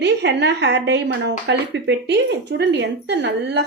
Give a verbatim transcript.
ఇది henna hair dye మనం కలిపి పెట్టి చూడండి ఎంత నల్ల